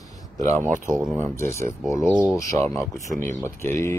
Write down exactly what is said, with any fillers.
Դրա համար թողնում եմ ձեզ այդ բոլոր շարունակությունը իմ մտքերի